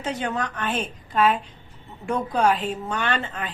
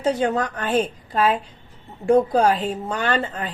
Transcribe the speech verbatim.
जेव्हा आहे काय डोकं आहे, मान आहे,